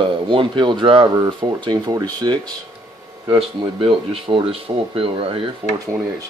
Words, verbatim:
Uh, one pill driver fourteen forty-six, customly built just for this four pill right here, four twenty-eight